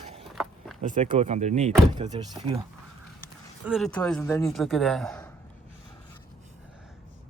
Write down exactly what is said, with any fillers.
Let's take a look underneath, because there's a few little toys underneath. Look at that.